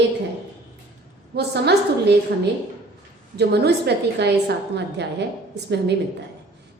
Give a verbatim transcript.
उल्लेख है वो समस्त उल्लेख हमें जो मनुस्मृति का ये सातवां अध्याय है इसमें हमें मिलता है।